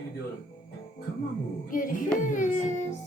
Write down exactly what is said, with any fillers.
gidiyorum. Görüşürüz.